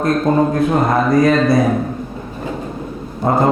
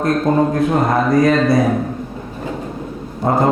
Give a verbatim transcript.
কোনো কিছু হাদিয়া দেন অথবা